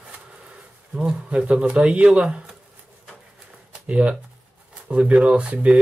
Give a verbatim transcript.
Ну, это надоело. Я выбирал себе